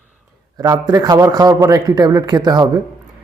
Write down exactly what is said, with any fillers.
রাত্রে খাবার খাওয়ার পর একটি ট্যাবলেট খেতে হবে।